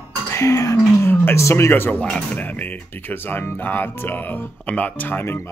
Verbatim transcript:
Man, some of you guys are laughing at me because I'm not, uh, I'm not timing my